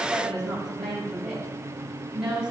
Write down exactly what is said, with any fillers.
that was not made for that. No